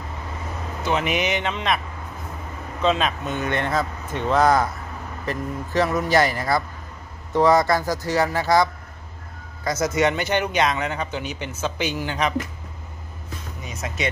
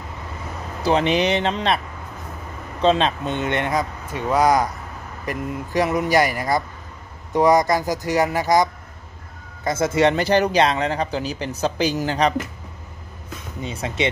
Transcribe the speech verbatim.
ตัวนี้น้ำหนักก็หนักมือเลยนะครับถือว่าเป็นเครื่องรุ่นใหญ่นะครับตัวการสะเทือนนะครับการสะเทือนไม่ใช่ลูกยางแล้วนะครับตัวนี้เป็นสปริงนะครับนี่สังเกต